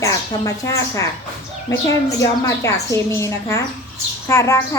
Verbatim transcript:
จากธรรมชาติค่ะไม่ใช่ย้อมมาจากเคมีนะคะค่ะราคา